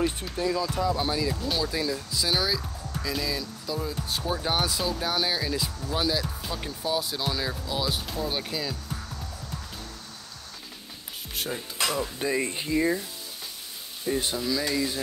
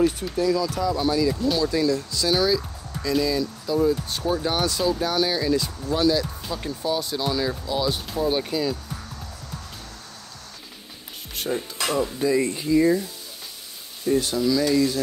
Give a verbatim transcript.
These two things on top, I might need one more thing to center it, and then throw the squirt Dawn soap down there and just run that fucking faucet on there all as far as I can. Check the update here. It's amazing.